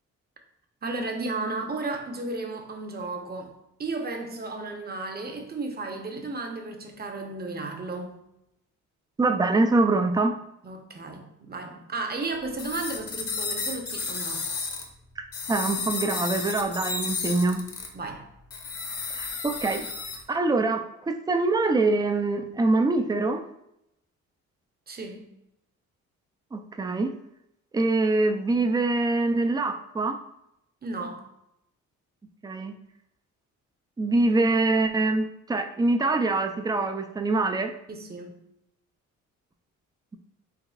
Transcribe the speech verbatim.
Allora, Diana, ora giocheremo a un gioco. Io penso a un animale e tu mi fai delle domande per cercare di indovinarlo. Va bene, sono pronta. Ok, vai. Ah, e io a queste domande posso rispondere solo sì o no. È un po' grave, però dai, mi impegno. Vai. Ok, allora, questo animale mm, è un mammifero? Sì. Ok. E vive nell'acqua? No. Ok. Vive... cioè, in Italia si trova questo Sì, animale? sì.